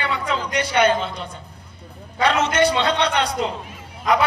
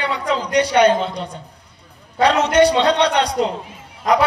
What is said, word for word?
मागचा उद्देश काय आहे महत्वाचा, कारण उद्देश महत्वाचा असतो. आपण